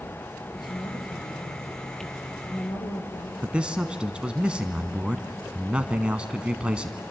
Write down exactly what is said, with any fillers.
But this substance was missing on board, and nothing else could replace it.